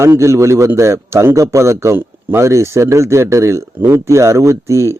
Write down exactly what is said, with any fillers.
நான்கில் வெளிவந்த தங்கப்பதக்கம் மதுரை சென்ட்ரல் தியேட்டரில் நூற்றி அறுபத்தி